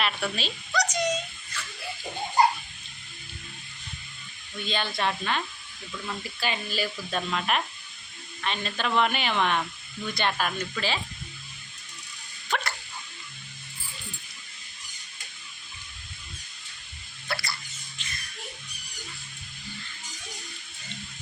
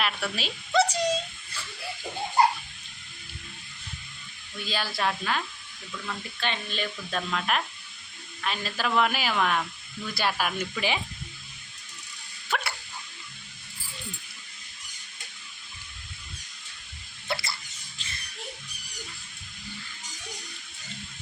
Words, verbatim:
ఆడుతుంది ఉయ్యాల చాటున. ఇప్పుడు మన తిక్క ఆయన లేపుద్ది అనమాట. ఆయన నిద్రపోనే నువ్వు చాట అన్న ఇప్పుడే